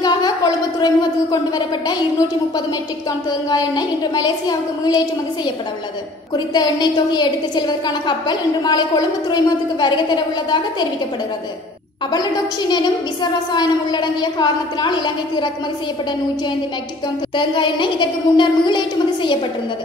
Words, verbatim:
கொழும்பு துறைமுகத்துக்கு கொண்டுவரப்பட்ட இருநூற்றி முப்பது மெட்ரிக் டன் தேங்காய் எண்ணெய் இன்று மலேசியாவுக்கு மீளேற்றுமதி செய்யப்பட உள்ளது. குறித்த எண்ணெய் தொகையை எடுத்துச் செல்வதற்கான கப்பல் இன்று மாலை கொழும்பு துறைமுகத்துக்கு வருகை தரவுள்ளதாக தெரிவிக்கப்படுகிறது. அபலடொக்சின் எனும் விச ரசாயனம் உள்ளடங்கிய காரணத்தினால் இலங்கைக்கு இறக்குமதி செய்யப்பட்ட நூற்றி ஐந்து மெட்ரிக் டன் தேங்காய் எண்ணெய் இதற்கு முன்னர் மீளேற்றுமதி செய்யப்பட்டிருந்தது.